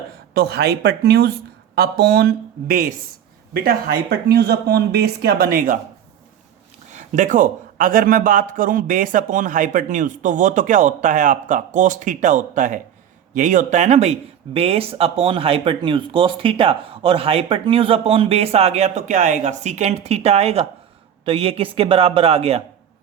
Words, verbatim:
तो hypotenuse upon base. बेटा hypotenuse upon base क्या बनेगा? देखो अगर मैं बात करूं बेस अपॉन हाइपोटेन्यूज तो वो तो क्या होता है आपका कोस थीटा होता है, यही होता है ना भाई, base upon hypotenuse cos theta, और हाइपोटेन्यूज अपॉन बेस आ गया तो क्या आएगा सीकेंट थीटा आएगा। तो ये किसके बराबर आ गया?